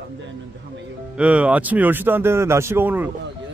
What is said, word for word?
안 됐는데 하면 이렇게. 예, 아침 열 시도 안 되는데 날씨가 오늘